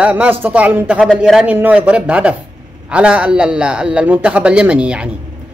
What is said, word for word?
ما استطاع المنتخب الإيراني أنه يضرب هدف على المنتخب اليمني يعني.